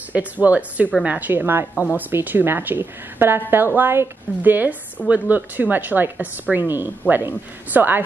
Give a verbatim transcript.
it's, well, it's super matchy. It might almost be too matchy. But I felt like this would look too much like a springy wedding. So I